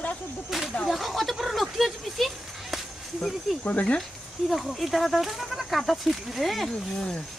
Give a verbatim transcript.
দেখো কত বড় লক্ষ্মী আছে পিসি পিসি পিসি কই দেখি কি দেখো এই দাঁড়া দাঁড়া দাঁড়া কাটা ছিটকে রে